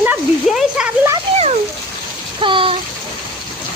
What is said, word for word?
না ভিজেই সারলাম।